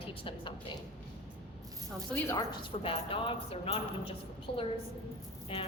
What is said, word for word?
teach them something. Um, so these aren't just for bad dogs, they're not even just for pullers. And